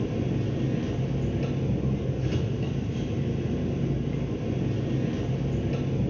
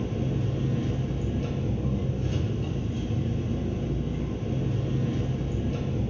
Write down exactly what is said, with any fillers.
(no speech)